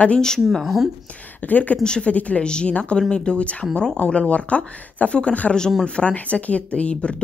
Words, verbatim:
غادي نشمعهم غير كتنشف هذيك العجينه قبل ما يبداو يتحمروا اولا الورقه صافي، وكنخرجهم من الفران حتى كيبردوا.